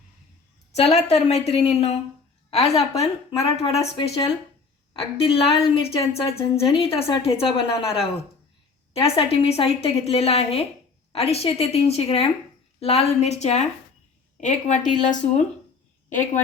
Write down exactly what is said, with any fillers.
चला तर मैत्रिणींनो, आज आपण मराठवाडा स्पेशल अगदी लाल मिरच्यांचा झणझणीत असा ठेचा बनवणार आहोत। त्यासाठी मी साहित्य घेतलेलं आहे अडीचशे ते तीनशे ग्रॅम लाल मिरच्या, एक वाटी लसूण, एक वाटी